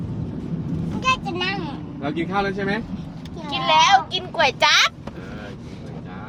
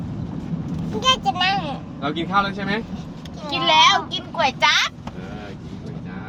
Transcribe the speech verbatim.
ก็จะนั่งเรากินข้าวแล้วใช่ไหมกินแล้วกินก๋วยจั๊บเออกินก๋วยจั๊บ